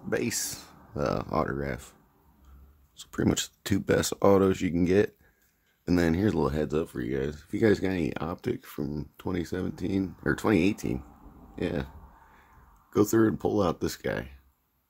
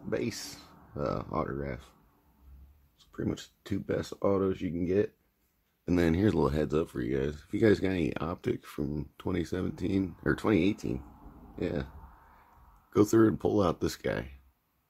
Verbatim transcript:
base uh, autograph. So pretty much the two best autos you can get. And then here's a little heads up for you guys. If you guys got any Optic from twenty seventeen or twenty eighteen, yeah, go through and pull out this guy.